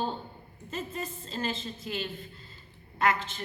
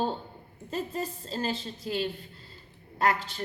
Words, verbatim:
So this initiative actually